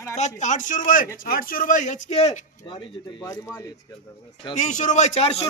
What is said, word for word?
आठशे रुपये आठशे रुपये एच के तीनशे रुपये चारशे